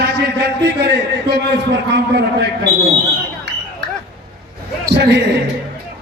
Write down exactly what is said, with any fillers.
गलती करे तो मैं उस पर काउंटर अटैक कर दूं। चलिए